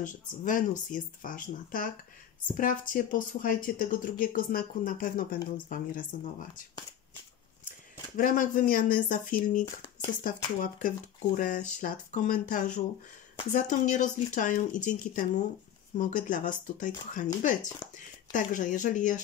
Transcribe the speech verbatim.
Wenus jest ważna, tak? Sprawdźcie, posłuchajcie tego drugiego znaku, na pewno będą z Wami rezonować. W ramach wymiany za filmik zostawcie łapkę w górę, ślad w komentarzu. Za to mnie rozliczają i dzięki temu mogę dla Was tutaj, kochani, być. Także jeżeli jeszcze